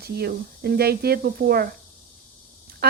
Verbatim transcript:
to you than they did before.